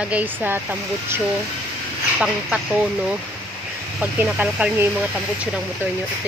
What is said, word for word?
Lagay sa tambutso, pang patono. Pag kinakalkal nyo yung mga tambutso ng motor nyo, ito